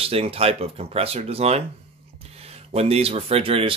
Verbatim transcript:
interesting type of compressor design. When these refrigerators